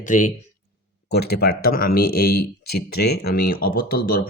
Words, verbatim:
ক্ষেত্রে করতে পারতাম। আমি এই চিত্রে আমি অবতল দর্পণ